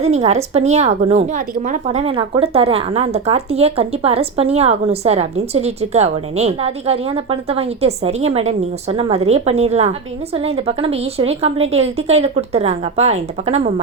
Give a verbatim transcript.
அது நீங்கள் அரெஸ்ட் பண்ணியே ஆகணும், இன்னும் அதிகமான பணம் வேணா கூட தரேன், ஆனால் அந்த கார்த்தியை கண்டிப்பாக அரெஸ்ட் பண்ணியே ஆகணும் சார் அப்படின்னு சொல்லிட்டு இருக்க உடனே அந்த அதிகாரியும் அந்த பணத்தை வாங்கிட்டு சரிங்க மேடம் நீங்கள் சொன்ன மாதிரியே பண்ணிடலாம் அப்படின்னு சொல்ல இந்த பக்கம் நம்ம ஈஸ்வரி கம்ப்ளைண்ட் எழுதி கையில் கொடுத்துட்றாங்கப்பா. இந்த பக்கம் நம்ம